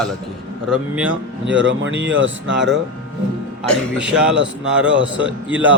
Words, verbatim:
आलं की रम्य म्हणजे रमणीय असणारं आणि विशाल असणारं असं इला